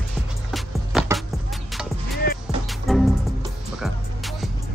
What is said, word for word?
Пока.